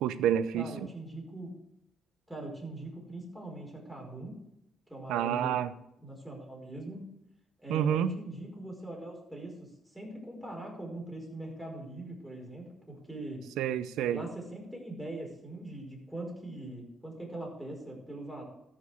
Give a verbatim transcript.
Cara, eu Custo-benefício? te indico, cara, eu te indico principalmente a Kabum, que é uma loja Ah, nacional mesmo. É, eu te uhum, indico você olhar os preços, sempre comparar com algum preço do Mercado Livre, por exemplo, porque sei, lá sei. você sempre tem ideia assim de, de quanto que quanto que aquela peça pelo valor